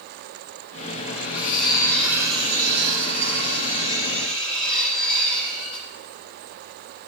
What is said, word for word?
(no speech)